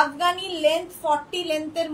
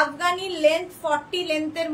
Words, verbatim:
Afghani length forty লেন্থের